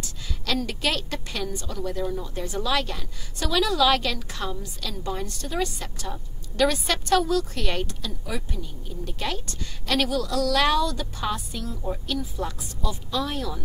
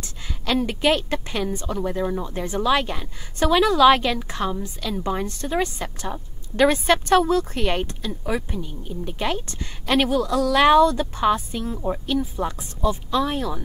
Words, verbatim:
and the gate depends on whether or not there's a ligand. So when a ligand comes and binds to the receptor, the receptor will create an opening in the gate, and it will allow the passing or influx of ions